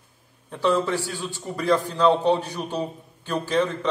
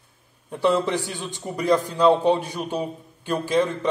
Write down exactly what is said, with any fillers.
Então eu preciso descobrir afinal qual disjuntor que eu quero e para